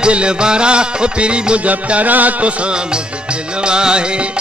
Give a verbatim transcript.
दिल वारा ओ पीरी मुंहिंजा प्यारा तोसां मुंहिंजो दिल आहे।